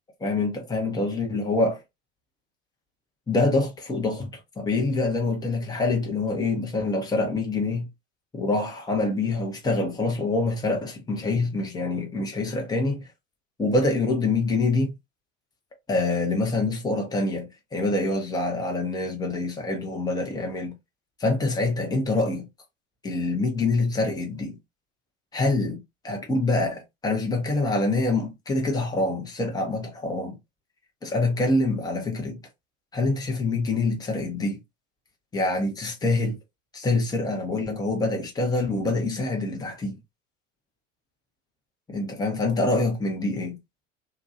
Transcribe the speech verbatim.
فاهم انت فاهم انت قصدي اللي هو ده ضغط فوق ضغط، فبيلجأ زي ما قلت لك لحالة ان هو ايه، مثلا لو سرق مية جنيه وراح عمل بيها واشتغل وخلاص، وهو مش سرق، مش هي مش يعني مش هيسرق تاني، وبدأ يرد ال مية جنيه دي آه لمثلا ناس فقراء تانية، يعني بدأ يوزع على الناس، بدأ يساعدهم، بدأ يعمل. فأنت ساعتها أنت رأيك ال مية جنيه اللي اتسرقت دي، هل هتقول بقى، أنا مش بتكلم على ان هي كده كده حرام، السرقة عامة حرام، بس أنا بتكلم على فكرة، هل أنت شايف ال مية جنيه اللي اتسرقت دي يعني تستاهل تستاهل السرقة؟ أنا بقول لك أهو بدأ يشتغل وبدأ يساعد اللي تحتيه، أنت فاهم؟ فأنت رأيك من دي إيه؟